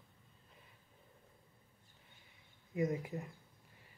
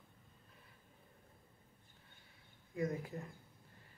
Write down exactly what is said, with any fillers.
ये देखिए